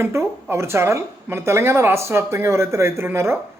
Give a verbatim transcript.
Welcome to our channel. మన తెలంగాణ రాష్ట్ర వ్యాప్తంగా ఎవరైతే రైతులు ఉన్నారో